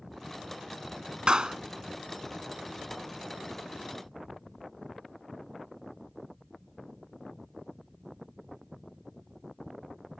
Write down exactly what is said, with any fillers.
(no speech)